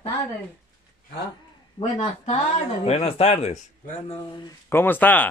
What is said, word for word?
tardes. ¿Ah? Buenas tardes. Buenas tardes. Bueno. ¿Cómo está?